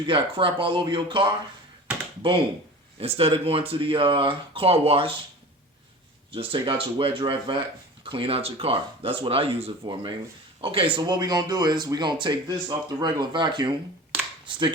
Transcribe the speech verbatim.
You got crap all over your car, boom. Instead of going to the uh, car wash, just take out your wet dry vac, clean out your car. That's what I use it for mainly. Okay, so what we're going to do is we're going to take this off the regular vacuum, stick